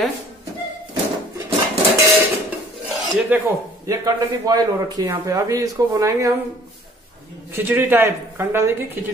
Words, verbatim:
ये देखो ये कंडली बॉयल हो रखी है यहाँ पे। अभी इसको बनाएंगे हम खिचड़ी टाइप, कंडली की खिचड़ी।